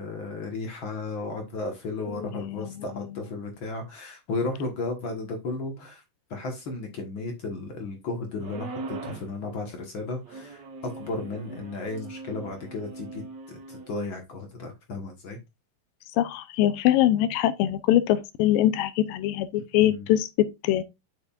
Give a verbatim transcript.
ريحة، واقعد بقى اقفله واروح البوست احطه في البتاع ويروح له الجواب بعد ده كله. بحس ان كمية ال- الجهد اللي انا حطيته في ان انا ابعت رسالة اكبر من ان اي مشكلة بعد كده تيجي ت- ت- تضيع الجهد ده. فاهمة ازاي؟ صح، هي فعلا معاك حق، يعني كل التفاصيل اللي انت حكيت عليها دي فهي مم. بتثبت